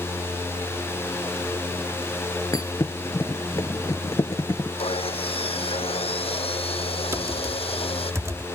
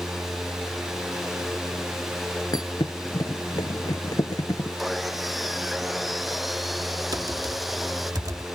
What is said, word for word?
(no speech)